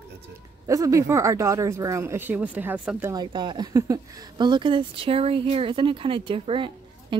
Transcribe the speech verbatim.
That's it. This would be for our daughter's room if she was to have something like that. But look at this chair right here. Isn't it kind of different?